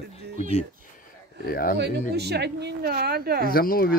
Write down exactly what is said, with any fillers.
Куди? Я... Ой, ну больше не надо. За мной